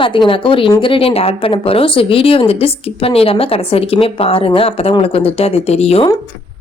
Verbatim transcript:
பார்த்தீங்கன்னாக்கா ஒரு ingredient add பண்ண போகிறோம். ஸோ வீடியோ வந்துட்டு ஸ்கிப் பண்ணிடாமல் கடைசி வரைக்குமே பாருங்கள், அப்போ தான் உங்களுக்கு வந்துட்டு அது தெரியும்.